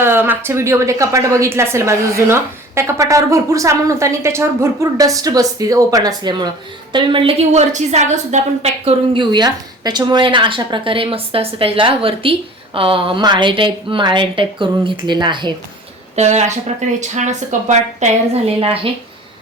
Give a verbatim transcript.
मागच्या व्हिडिओमध्ये कपाट बघितलं असेल माझं जुनं, त्या कपाटावर भरपूर सामान होतं आणि त्याच्यावर भरपूर डस्ट बसते ओपन असल्यामुळं. तर मी म्हटलं की वरची जागा सुद्धा आपण पॅक करून घेऊया. त्याच्यामुळे ना अशा प्रकारे मस्त असं त्याला वरती माळे टाईप माळे टाईप करून घेतलेलं आहे. तर अशा प्रकारे छान असं कपाट तयार झालेलं आहे.